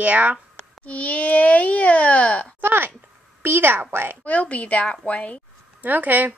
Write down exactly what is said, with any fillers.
Yeah. Yeah. Fine. Be that way. We'll be that way. Okay.